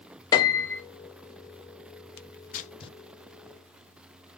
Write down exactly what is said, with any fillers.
(no speech)